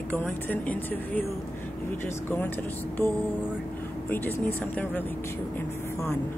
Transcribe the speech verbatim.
Going to an interview, if you're just going to the store, or you just need something really cute and fun.